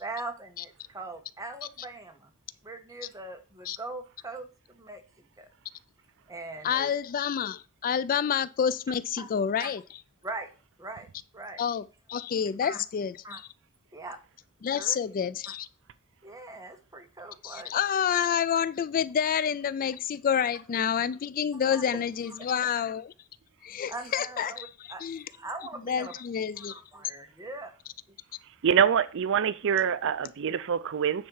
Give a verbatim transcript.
south, and it's called Alabama. We're near the, the Gulf Coast of Mexico. And Alabama, Alabama Coast, Mexico, right? Right, right, right. Oh, okay, that's good. Yeah. That's sure. so good. Yeah, it's pretty cool place. Oh, I want to be there in the Mexico right now. I'm picking those energies. Wow. I know. I, I want to be That's amazing. Yeah. You know what? You want to hear a, a beautiful coincidence?